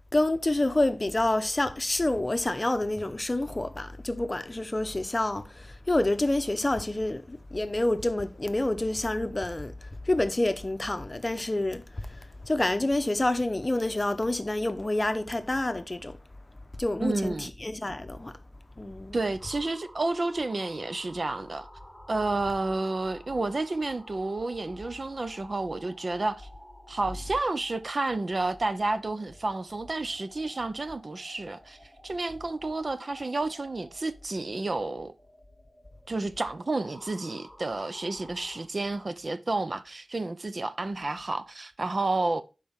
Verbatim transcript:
跟就是会比较像是我想要的那种生活吧，就不管是说学校，因为我觉得这边学校其实也没有这么也没有就是像日本日本其实也挺躺的，但是就感觉这边学校是你又能学到东西但又不会压力太大的这种，就我目前体验下来的话。嗯，对，其实欧洲这面也是这样的。呃，因为我在这边读研究生的时候，我就觉得好像是看着大家都很放松，但实际上真的不是。这面更多的它是要求你自己有，就是掌控你自己的学习的时间和节奏嘛，就你自己要安排好，然后